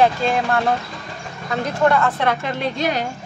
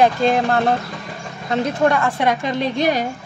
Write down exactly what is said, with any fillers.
क्या मानो हम भी थोड़ा आसरा कर लेंगे।